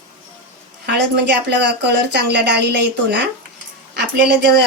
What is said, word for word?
हळद म्हणजे आपला कलर चांगला डाळीला येतो ना. आपल्याला जर